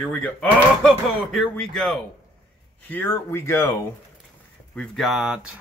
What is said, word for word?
Here we go. Oh, here we go. Here we go. We've got